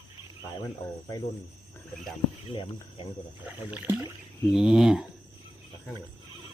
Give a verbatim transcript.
สายมันเอาไฟรุ่นเป็นดำแหลมแข็งตัวละไฟรุ่นนี่ข้าง